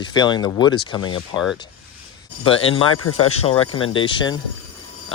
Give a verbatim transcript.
feeling the wood is coming apart. But in my professional recommendation,